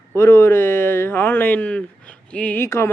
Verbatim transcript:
ஒரு ஒரு online e commerce